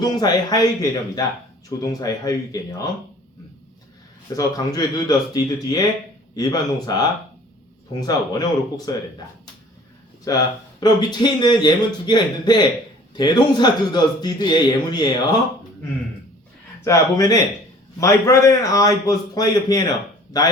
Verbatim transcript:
조동사의 하위 개념이다. 조동사의 하위 개념. 그래서 강조의 do, does, did 뒤에 일반 동사, 동사 원형으로 꼭 써야 된다. 자, 그럼 밑에 있는 예문 두 개가 있는데 대동사 do, does, did의 예문이에요. 음. 자, 보면은 My brother and I both play the piano.